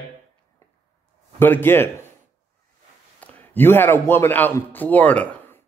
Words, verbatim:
But again, you had a woman out in Florida